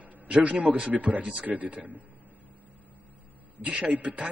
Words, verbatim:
że już nie mogę sobie poradzić z kredytem. Dzisiaj pytanie